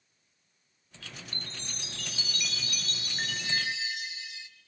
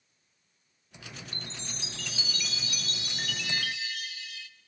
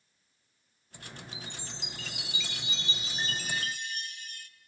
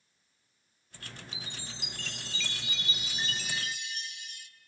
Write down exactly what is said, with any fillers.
(no speech)